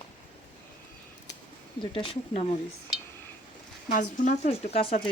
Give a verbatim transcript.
দুটা শুকনা মরিচ, মাছ ভুনা তো একটু কাঁচা